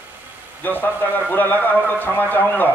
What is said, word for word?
जो शब्द अगर बुरा लगा हो तो क्षमा चाहूंगा।